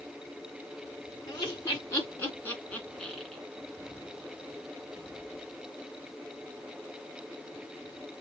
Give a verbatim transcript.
(no speech)